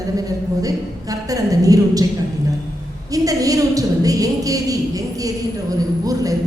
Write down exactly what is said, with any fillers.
போது கர்த்தர் அந்த நீரூற்றை காட்டினார். இந்த நீரூற்று வந்து எங்கேதி எங்கேதி என்ற ஒரு ஊர்ல